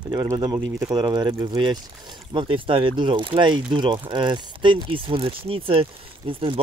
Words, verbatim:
ponieważ będą mogli mi te kolorowe ryby wyjeść. Mam tutaj w stawie dużo uklei, dużo stynki, słonecznicy, więc ten